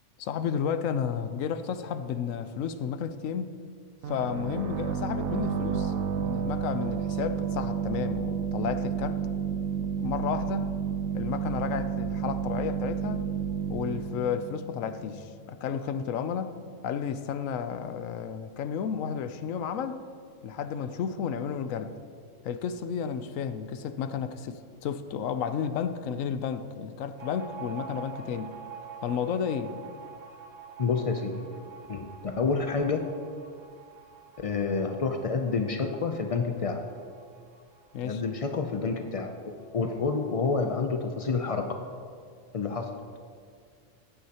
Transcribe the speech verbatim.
صاحبي دلوقتي انا جاي رحت اسحب من فلوس من مكنه اي تي ام. فمهم جاي سحبت مني الفلوس من المكنه من الحساب، اتسحب تمام وطلعت لي الكارت مره واحده. المكنه رجعت للحاله الطبيعيه بتاعتها والفلوس ما طلعتليش. اكلم خدمه العملاء قال لي استنى آه، كام يوم، واحد وعشرين يوم عمل لحد ما نشوفه ونعمله الجرد. القصه دي انا مش فاهم، قصه مكنه قصه سوفت، وبعدين البنك كان غير البنك، الكارت بنك والمكنه بنك تاني. فالموضوع ده ايه؟ بص يا سيدي، انت اول حاجه آه، هتروح تقدم شكوى في البنك بتاعك. ماشي. تقدم شكوى في البنك بتاعك وتقول، وهو يبقى عنده تفاصيل الحركه اللي حصلت.